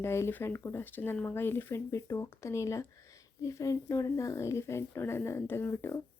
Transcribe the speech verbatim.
Elephant ಕೂಡ ಅಷ್ಟೇ. ನನ್ನ ಮಗ ಎಲಿಫೆಂಟ್ ಬಿಟ್ಟು ಹೋಗ್ತಾನೆ ಇಲ್ಲ. ಎಲಿಫೆಂಟ್ ನೋಡೋಣ ಎಲಿಫೆಂಟ್ ನೋಡೋಣ ಅಂತ ಅಂದ್ಬಿಟ್ಟು